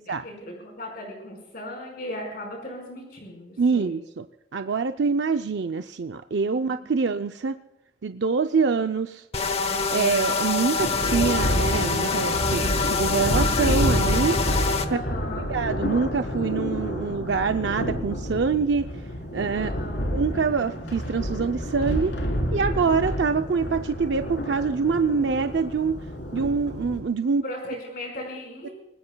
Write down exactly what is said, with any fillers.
Tá. Entrou em contato ali com o sangue e acaba transmitindo, sim. Isso. Agora tu imagina, assim, ó, eu, uma criança de doze anos, é, nunca tinha, né, relação ali, cuidado, nunca fui num lugar nada com sangue, é, nunca fiz transfusão de sangue, e agora eu tava com hepatite B por causa de uma merda de um, de um, um, de um procedimento ali